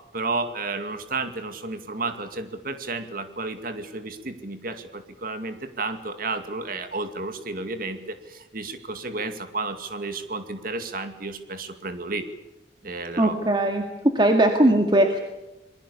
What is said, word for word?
però eh, nonostante non sono informato al cento per cento, la qualità dei suoi vestiti mi piace particolarmente tanto e altro, eh, oltre allo stile ovviamente, di conseguenza quando ci sono degli sconti interessanti io spesso prendo lì eh, le robe. Ok, ok, beh, comunque.